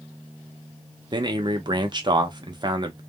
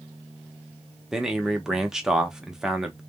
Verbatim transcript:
Then Amory branched off and found the